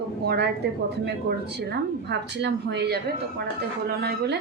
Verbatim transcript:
তো কড়াইতে প্রথমে করছিলাম, ভাবছিলাম হয়ে যাবে, তো কড়াতে হলো না বলে